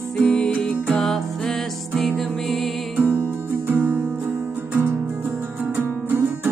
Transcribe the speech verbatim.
κάθε στιγμή